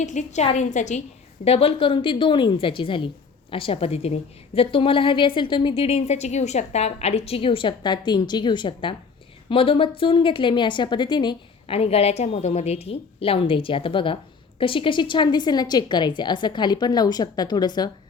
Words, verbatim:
घेतली चार इंचाची, डबल करून ती दोन इंचाची झाली. अशा पद्धतीने जर तुम्हाला हवी असेल तुम्ही दीड इंचाची घेऊ शकता, अडीचची घेऊ शकता, तीनची घेऊ शकता. मधोमध चून घेतले मी अशा पद्धतीने आणि गळ्याच्या मधोमध्ये ती लावून द्यायची. आता बघा कशी कशी छान दिसेल ना, चेक करायचे. असं खाली पण लावू शकता थोडंसं,